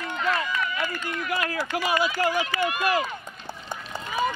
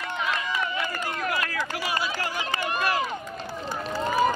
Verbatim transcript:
Everything you got here. Come on, let's go, let's go, let's go.